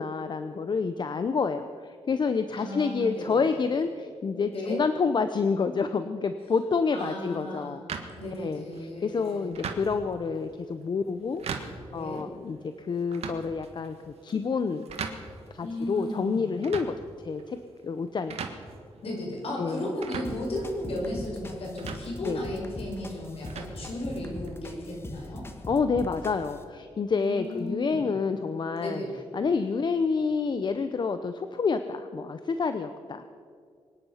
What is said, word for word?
라는 거를 이제 안 거예요. 그래서 이제 자신의 아 길 저의 네. 길은 인제 중간 네. 통바지인 거죠. 그러니까 보통의 바지인 거죠. 아 예. 네네네. 그래서 인제 그런 거를 계속 모으고 어 네. 인제 그거를 약간 그 기본 바지로 음. 정리를 해 놓은 거죠, 제 책 어 옷장에. 네네네. 아 네. 그러면 이 모든 면에서 좀 약간 좀 기본 네. 아이템이 좀 약간 주를 이루게 됐나요? 어 네 맞아요. 인제 그 음. 유행은 정말 네. 만약에 유행이 예를 들어 어떤 소품이었다. 뭐 액세서리였다.